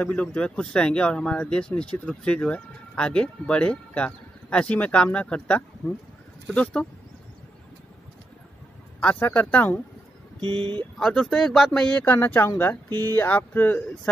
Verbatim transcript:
सभी लोग जो है खुश रहेंगे और हमारा देश निश्चित रूप से जो है आगे बढ़ेगा, ऐसी मैं कामना करता हूँ। तो दोस्तों आशा करता हूँ कि, और दोस्तों एक बात मैं ये कहना चाहूँगा कि आप